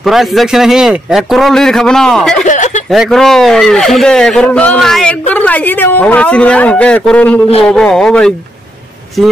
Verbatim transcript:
price देखছে নাকি এক করোড় লির খাবো না এক করোড় শুনে এক করোড় এক করোড় লাগি দেবো ও সিনিয়া ওকে এক করোড় হবো ও ভাই